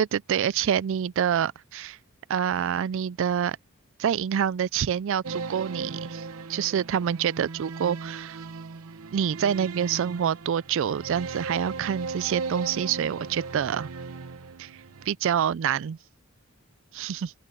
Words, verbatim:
对对对，而且你的呃你的在银行的钱要足够你，就是他们觉得足够你在那边生活多久，这样子还要看这些东西，所以我觉得比较难。